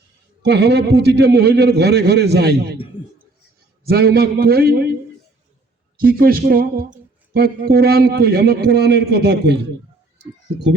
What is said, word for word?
আমরা প্রতিটা মহিলার ঘরে ঘরে যাই, যাই আমার কই কি কইস কোরআন কই, আমরা কোরআনের কথা কই।